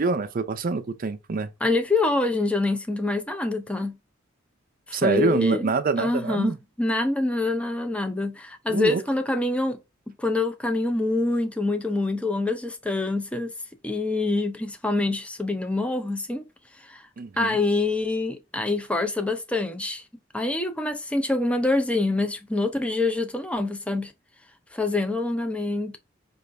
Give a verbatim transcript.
Aliviou, né? Foi passando com o tempo, né? Aliviou, hoje em dia eu nem sinto mais nada, tá? Sério? N- Foi. Nada, nada, nada? Aham. Nada, nada, nada, nada. Às Ô, vezes quando louco. eu caminho. Quando eu caminho muito, muito, muito longas distâncias e principalmente subindo morro, assim, Uhum. aí, aí força bastante. Aí eu começo a sentir alguma dorzinha, mas tipo, no outro dia eu já tô nova, sabe? Fazendo alongamento.